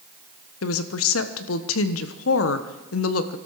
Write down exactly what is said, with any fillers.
There was a perceptible tinge of horror in the look of